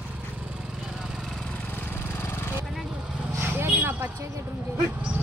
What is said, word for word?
पच्चीस